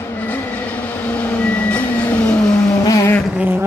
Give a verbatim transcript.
(no speech)